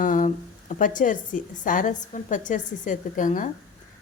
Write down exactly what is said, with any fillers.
பச்சரிசி அரை ஸ்பூன் பச்சரிசி சேர்த்துக்கோங்க.